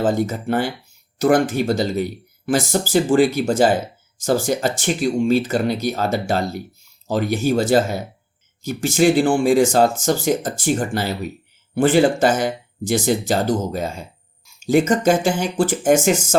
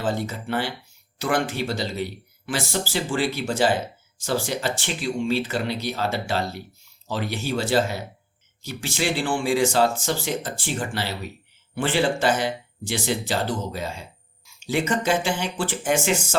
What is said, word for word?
वाली घटनाएं तुरंत ही बदल गई। मैं सबसे बुरे की बजाय सबसे अच्छे की उम्मीद करने की आदत डाल ली और यही वजह है कि पिछले दिनों मेरे साथ सबसे अच्छी घटनाएं हुई। मुझे लगता है जैसे जादू हो गया है। लेखक कहते हैं कुछ ऐसे